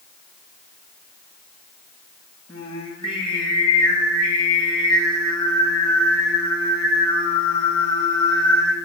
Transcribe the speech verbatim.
(no speech)